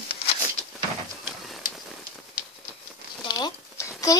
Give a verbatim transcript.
네. 그리고